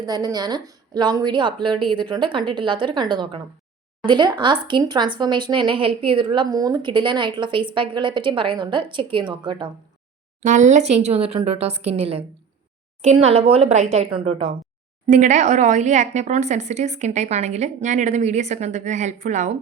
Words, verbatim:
തന്നെ ഞാൻ long video upload ചെയ്തിട്ടുണ്ട്, കണ്ടിട്ടില്ലാത്തവർ കണ്ടു നോക്കണം. അതിൽ ആ സ്കിൻ ട്രാൻസ്ഫോർമേഷനെ എന്നെ ഹെൽപ്പ് ചെയ്തിട്ടുള്ള മൂന്ന് കിടിലനായിട്ടുള്ള ഫേസ് പാക്കുകളെ പറ്റിയും പറയുന്നുണ്ട്. ചെക്ക് ചെയ്ത് നോക്കുക കേട്ടോ. നല്ല ചേഞ്ച് വന്നിട്ടുണ്ട് കേട്ടോ സ്കിന്നിൽ. സ്കിൻ നല്ലപോലെ ബ്രൈറ്റ് ആയിട്ടുണ്ട് കേട്ടോ. നിങ്ങളുടെ ഒരു oily acne prone sensitive skin type ആണെങ്കിൽ ഞാൻ ഇടുന്ന വീഡിയോസൊക്കെ നിങ്ങൾക്ക് ഹെൽപ്ഫുൾ ആവും.